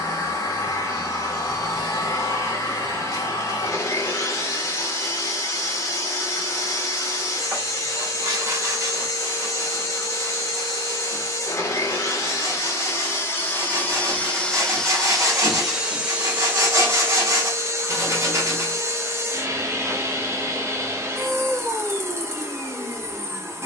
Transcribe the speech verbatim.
(no speech)